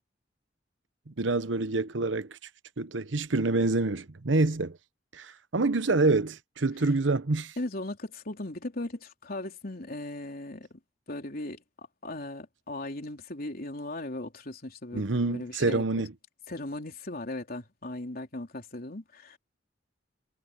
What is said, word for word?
Biraz böyle yakılarak küçük küçük öte. Hiçbirine benzemiyor çünkü. Neyse. Ama güzel, evet. Kültür güzel. Evet, ona katıldım. Bir de böyle Türk kahvesinin eee, böyle bir a- ayinimsi bir yanı var ya, böyle oturuyorsun işte Hı böyle, hı. böyle bir şey yapıyor. Seremoni. Seremonisi var, evet, ha, ayin derken onu kastediyordum.